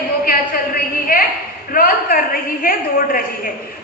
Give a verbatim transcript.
वो क्या चल रही है, रोल कर रही है, दौड़ रही है।